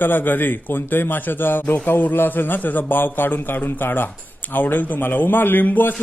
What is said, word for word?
करा घरी कोणत्याही माशाचा डोका उरला असेल ना त्याचा बाव काढून काढून काढा, आवडेल तुम्हाला. उमा लिंबू